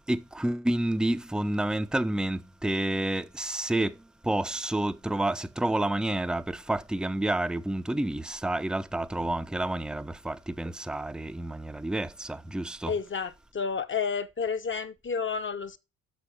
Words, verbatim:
e quindi fondamentalmente se posso trovare, se trovo la maniera per farti cambiare punto di vista, in realtà trovo anche la maniera per farti pensare in maniera diversa, giusto? Esatto, eh, per esempio, non lo so,